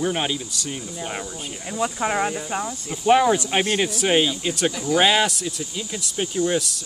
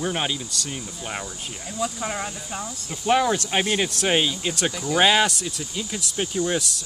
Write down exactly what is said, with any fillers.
We're not even seeing the flowers yet. And what color are the flowers? The flowers, I mean, it's a it's a grass. It's an inconspicuous